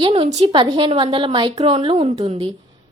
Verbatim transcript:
నుంచి పదిహేను వందల మైక్రోన్లు ఉంటుంది.